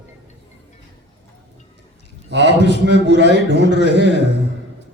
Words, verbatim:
आप इसमें बुराई ढूंढ रहे हैं,